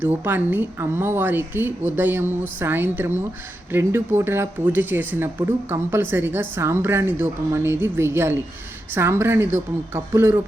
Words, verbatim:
ధూపాన్ని అమ్మవారికి ఉదయము సాయంత్రము రెండు పూటలా పూజ చేసినప్పుడు కంపల్సరిగా సాంబ్రాణి ధూపం అనేది వెయ్యాలి. సాంబ్రాణి ధూపం కప్పుల రూపం